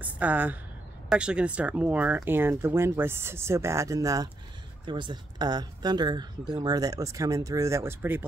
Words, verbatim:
uh, actually going to start more, and the wind was so bad, and the there was a, a thunder boomer that was coming through that was pretty